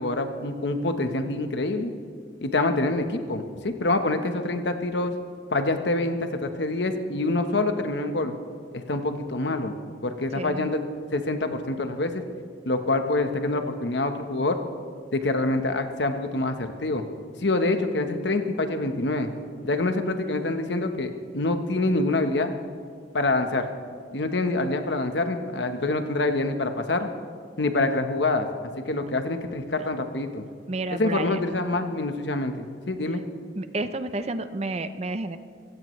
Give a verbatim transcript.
jugador un, con un potencial increíble y te va a mantener en equipo, ¿sí? Pero vamos a poner que esos treinta tiros fallaste veinte, acertaste diez y uno solo terminó en gol. Está un poquito malo, porque está Sí, fallando el sesenta por ciento de las veces, lo cual pues está dando la oportunidad a otro jugador de que realmente ha- sea un poquito más asertivo. Sí, o de hecho, que haces treinta y falles veintinueve, ya que no sé, prácticamente están diciendo que no tiene ninguna habilidad para lanzar. Si no tiene habilidad para lanzar, ah, entonces no tendrá habilidad ni para pasar, ni para crear jugadas. Así que lo que hacen es que te descartan rapidito. mira, Esa información la Brian, utilizas más minuciosamente. Sí, dime. esto me está diciendo, me, me,